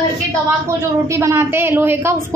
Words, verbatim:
घर के तवा को जो रोटी बनाते हैं लोहे का उसको